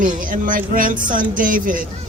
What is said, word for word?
and my grandson David.